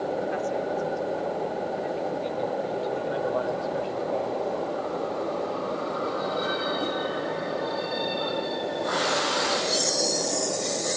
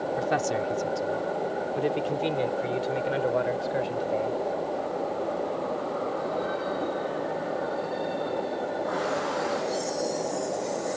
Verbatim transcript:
Professor, he said, would it be convenient for you to make an underwater excursion today?